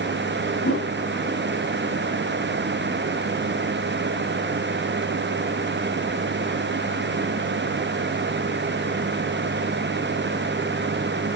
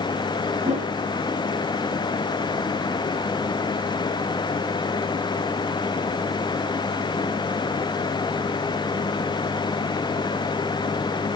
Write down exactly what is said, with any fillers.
(no speech)